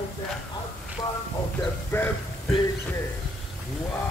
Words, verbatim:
Der Abspann auf der Bam Big Wow.